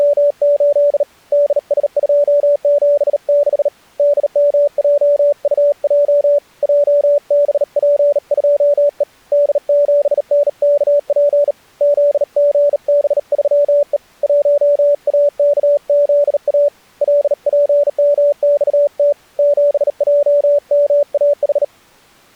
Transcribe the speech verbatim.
(no speech)